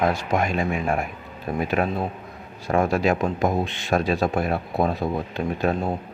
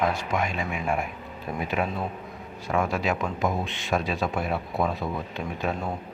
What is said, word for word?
आज पाहायला मिळणार आहे. तर मित्रांनो सर्वात आधी आपण पाहू सर्जाचा पहिरा कोणासोबत. तर मित्रांनो